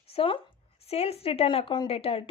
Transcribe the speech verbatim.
So sales return account data